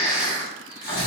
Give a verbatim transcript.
(no speech)